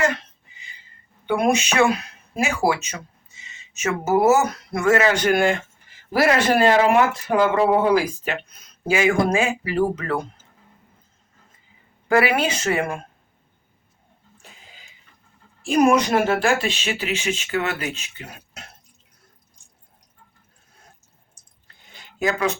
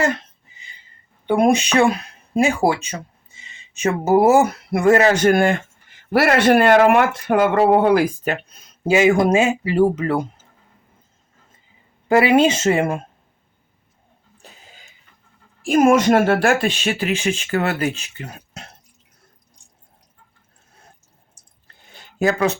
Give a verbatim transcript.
тому що не хочу, щоб було виражене, виражений аромат лаврового листя. Я його не люблю. Перемішуємо. І можна додати ще трішечки водички. Я просто